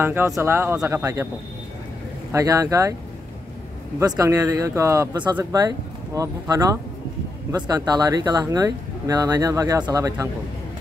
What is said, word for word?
Angkau salah o jaga pakai po. Pakai angkai, bus kang ni ko bus ajak bay, o bufano, bus kang talari kalah ngai, melananya bagai salah bay thang po.